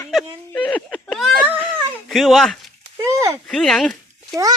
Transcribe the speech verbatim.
คือวะคือหยัง